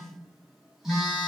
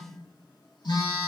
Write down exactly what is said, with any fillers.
(no speech)